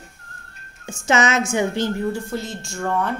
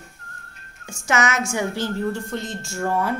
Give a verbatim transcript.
Stags has been beautifully drawn